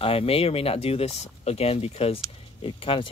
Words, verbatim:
I may or may not do this again because it kind of